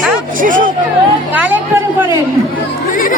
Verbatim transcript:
শিশু কালেক্টর করেন।